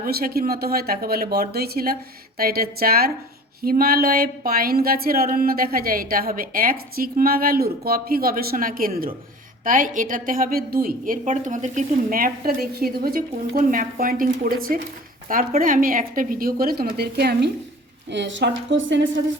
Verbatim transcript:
বৈশাখীর মতো হয় তাকে বলে বরদই শিলা, তাই এটা চার। হিমালয়ে পাইন গাছের অরণ্য দেখা যায়, এটা হবে এক। চিকমাগালুর কফি গবেষণা কেন্দ্র, তাই এটাতে হবে দুই। এরপরে তোমাদেরকে একটু ম্যাপটা দেখিয়ে দেবো যে কোন কোন ম্যাপ পয়েন্টিং পড়েছে, তারপরে আমি একটা ভিডিও করে তোমাদেরকে আমি শর্ট কোশ্চেনের সাথে